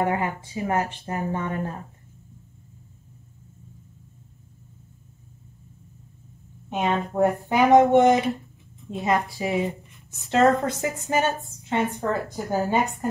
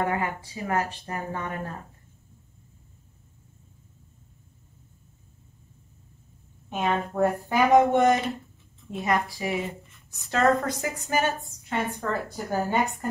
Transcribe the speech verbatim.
I'd rather have too much than not enough. And with Famo wood, you have to stir for six minutes, transfer it to the next container.